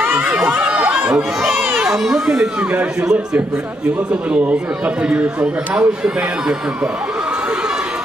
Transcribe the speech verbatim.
I'm looking at you guys, you look different. You look a little older, a couple of years older. How is the band different though?